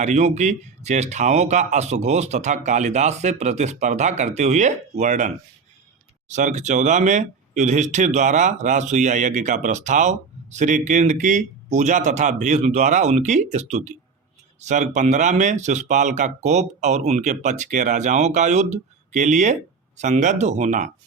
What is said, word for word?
नारियों की चेष्टाओं का अश्वघोष तथा कालिदास से प्रतिस्पर्धा करते हुए वर्णन। सर्ग चौदह में युधिष्ठिर द्वारा राजसूया यज्ञ का प्रस्ताव, श्री कृष्ण की पूजा तथा भीष्म द्वारा उनकी स्तुति। सर्ग पंद्रह में शिशुपाल का कोप और उनके पक्ष के राजाओं का युद्ध के लिए संगद्ध होना।